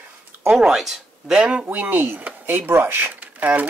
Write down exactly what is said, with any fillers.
Alright, then we need a brush, and